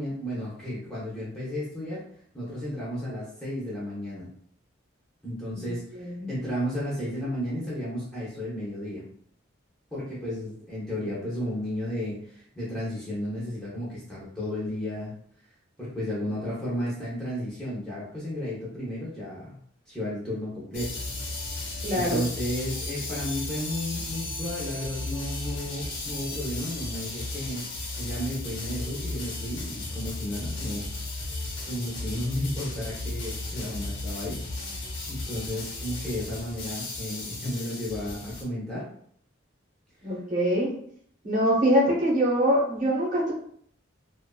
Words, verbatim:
Bueno, que cuando yo empecé a estudiar, nosotros entramos a las seis de la mañana. Entonces, Ok. entrábamos a las seis de la mañana y salíamos a eso del mediodía. Porque pues en teoría pues un niño de, de transición no necesita como que estar todo el día, porque pues de alguna otra forma está en transición. Ya pues en gradito primero ya se va el turno completo. Claro. Entonces, eh, para mí fue muy, muy suave, la verdad, no, no, no hubo problema, no me dije que ella me fue en el bus y yo me fui y como si nada, no, como si no me importara que la mamá estaba ahí. Entonces, como que de esa manera eh, ella me lo llegó a, a comentar. Ok. No, fíjate que yo, yo nunca